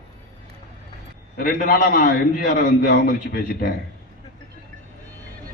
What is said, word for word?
ரெண்டு நாளா நான் எம்ஜிஆரை வந்து அவமதிச்சு பேசிட்டேன்.